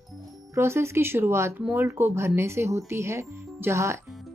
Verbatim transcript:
process की शुरुआत mould को भरने से होती है, जहां